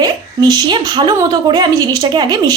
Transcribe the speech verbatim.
মিশিয়ে ভালো মতো করে আমি জিনিসটাকে আগে মিশিয়ে